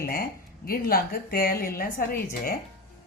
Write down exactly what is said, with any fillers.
गिणलांक तेल इल्लें सारयचें